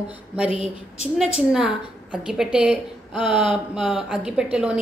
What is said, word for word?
మరి చిన్న చిన్న అగ్గిపెట్టె అగ్గిపెట్టెలోని